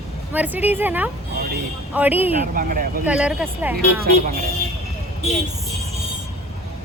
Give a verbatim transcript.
Mercedes आहे ना? Audi. Colour कसला आहे? येस.